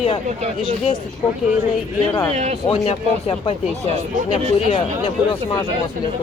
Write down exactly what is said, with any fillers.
Išdėstyti, kokia jinai yra, o ne kokią pateikia ne kurie, ne kurios mažumos Lietuvos.